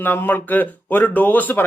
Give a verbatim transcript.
നമ്മൾക്ക് ഒരു ഡോസ്